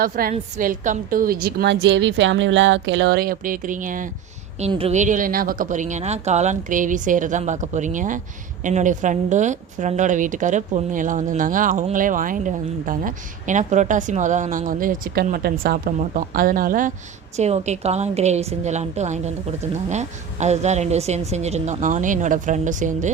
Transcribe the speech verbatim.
Friends, welcome to Vijikumar JV family vlog. எல்லோரும் எப்படி இருக்கிறீங்க? இன்று வீடியோவில் என்ன பார்க்க போகிறீங்கன்னா, காளான் கிரேவி செய்கிறது தான் பார்க்க போகிறீங்க. என்னுடைய ஃப்ரெண்டு ஃப்ரெண்டோட வீட்டுக்காரு பொண்ணு எல்லாம் வந்திருந்தாங்க. அவங்களே வாங்கிட்டு வந்துட்டாங்க. ஏன்னா புரோட்டாசி மாதம் நாங்கள் வந்து சிக்கன் மட்டன் சாப்பிட மாட்டோம். அதனால் சரி ஓகே காளான் கிரேவி செஞ்சலான்ட்டு வாங்கிட்டு வந்து கொடுத்துருந்தாங்க. அதுதான் ரெண்டு சேர்ந்து செஞ்சுட்டு இருந்தோம், நானும் என்னோடய ஃப்ரெண்டும் சேர்ந்து.